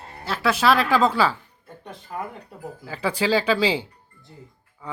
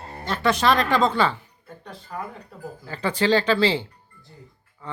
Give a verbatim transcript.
একটা ষাঁড় একটা বকনা, একটা ষাঁড় একটা বকনা, একটা ছেলে একটা মেয়ে।